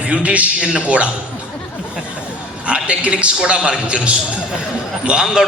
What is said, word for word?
Beautician కూడా ఆ techniques కూడా మనకి తెలుసు.